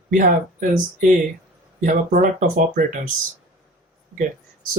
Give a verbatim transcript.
we have is A, we have a product of operators. Okay, so